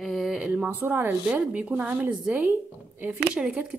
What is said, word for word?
المعصور على البارد بيكون عامل ازاي. في شركات